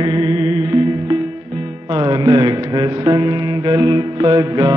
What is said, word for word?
अनघ संकल्प